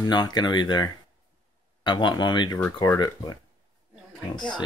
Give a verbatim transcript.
I'm not gonna be there. I want mommy to record it, but we'll see.